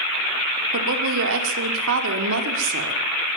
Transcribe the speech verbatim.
But what will your excellent father and mother say?